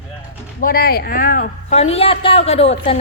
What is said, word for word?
บ่ได้อ้าวขออนุญาตก้าวกระโดด